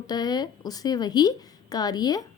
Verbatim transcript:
होता है उसे वही कार्य